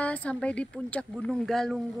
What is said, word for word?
Sampai di puncak Gunung Galunggung.